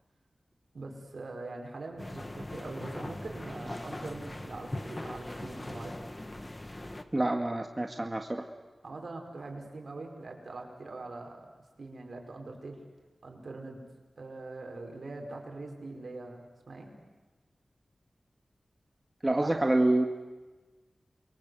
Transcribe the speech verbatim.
بس آه، يعني حاليا مش كتير قوي، بس ممكن آه، اندر على ستيم على ستيم معين. لا ما سمعتش عنها صراحة. عامة انا كنت بحب ستيم قوي، لعبت العاب كتير قوي على ستيم، يعني لعبت اندرتيل، انترنت، اللي هي بتاعت الريس دي اللي هي اسمها ايه؟ لو قصدك على عارفها؟ ال...